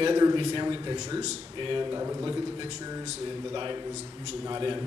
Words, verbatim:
There would be family pictures, and I would look at the pictures and that I was usually not in.